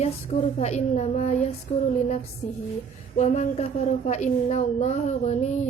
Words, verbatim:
Yaskur fa innama yaskuru li nafsihi wa man kafara fa innallaha ghaniyyun